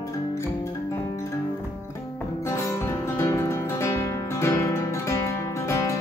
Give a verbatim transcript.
(no speech)